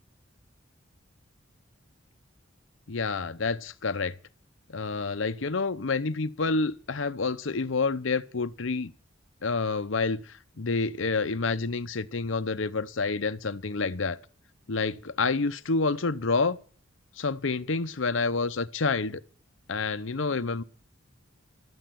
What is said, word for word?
Yeah, that's correct. Uh, like, you know, many people have also evolved their poetry uh, while they uh, imagining sitting on the riverside and something like that. Like, I used to also draw some paintings when I was a child, and you know, remember.